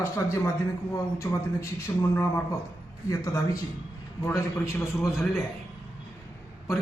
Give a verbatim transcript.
महाराष्ट्र राज्य माध्यमिक व उच्च माध्यमिक शिक्षण मंडळामार्फत इयत्ता दहावीची बोर्डाच्या परीक्षेला सुरुवात झालेली आहे।